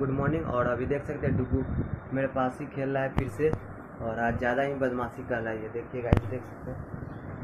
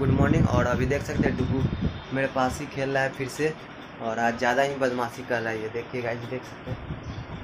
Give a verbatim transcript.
Good morning. और अभी देख सकते हैं डुगू मेरे पास ही खेल रहा है फिर से, और आज ज़्यादा ही बदमाशी कर रहा है। ये देखिए गाइस, देख सकते हैं।